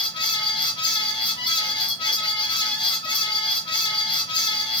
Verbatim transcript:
(no speech)